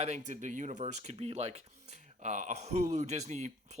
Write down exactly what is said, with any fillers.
I think that the universe could be like uh, a Hulu Disney Plus